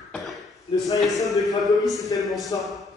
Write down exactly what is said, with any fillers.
Le sayasam de Cracovie, c'est tellement ça.